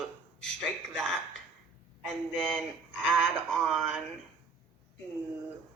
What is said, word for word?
strike that and then add on to